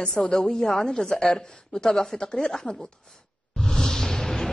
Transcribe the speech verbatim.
سوداوية عن الجزائر. نتابع في تقرير أحمد بوطف.